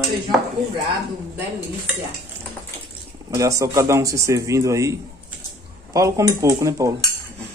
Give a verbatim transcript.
Feijão curado, delícia. Olha só, cada um se servindo aí. Paulo come pouco, né, Paulo?